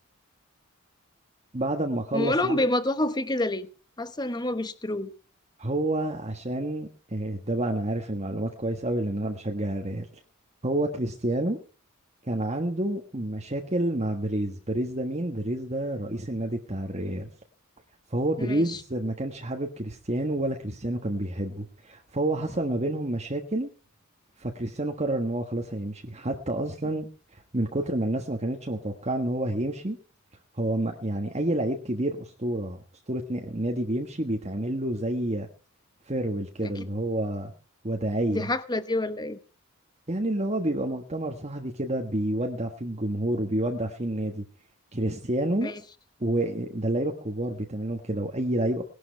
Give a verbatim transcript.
بعد ما هو اخلص لهم عمل. بيبطحوا فيه كده ليه؟ حاسه ان هما بيشتروه. هو عشان آه، ده بقى انا عارف المعلومات كويس قوي لان انا بشجع الريال. هو كريستيانو كان عنده مشاكل مع بريز. بريز ده مين؟ بريز ده رئيس النادي بتاع الريال. فهو ماشي. بريز ما كانش حابب كريستيانو ولا كريستيانو كان بيحبه. فهو حصل ما بينهم مشاكل. فكريستيانو قرر ان هو خلاص هيمشي حتى اصلا من كتر ما الناس ما كانتش متوقعه ان هو هيمشي. هو ما يعني اي لعيب كبير اسطوره اسطوره ن- نادي بيمشي بيتعمل له زي فيرويل كده اللي اكيد. هو دي وداعيه. حفله دي ولا ايه؟ يعني اللي هو بيبقى مؤتمر صحفي كده بيودع فيه الجمهور وبيودع فيه النادي. كريستيانو ماشي. وده اللعيبه الكبار بيتعمل لهم كده واي لعيب